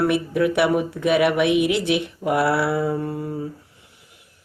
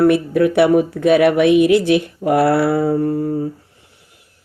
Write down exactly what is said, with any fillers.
मिद्धृतमुद्गरवैरिजिह्वाम्